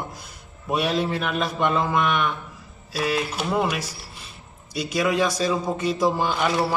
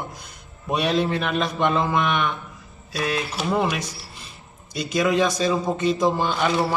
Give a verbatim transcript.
Voy a eliminar las palomas eh, comunes y quiero ya hacer un poquito más, algo más